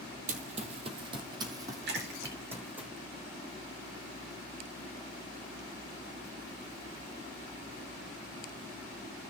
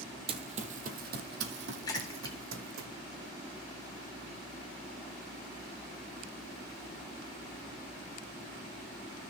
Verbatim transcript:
(no speech)